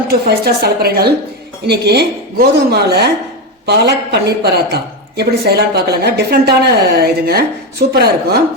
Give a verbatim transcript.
To five star தலைப்பறைகள். இன்னைக்கு கோதுமை மாவில் பாலக் பன்னீர் பராத்தா எப்படி செய்யலாம்னு பார்க்கலாங்க. டிஃப்ரெண்டான இதுங்க, சூப்பராக இருக்கும்.